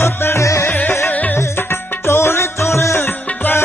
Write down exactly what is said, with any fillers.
(no speech)